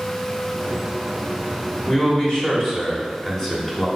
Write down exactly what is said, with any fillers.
We will be sure, sir, answered Tlaloc.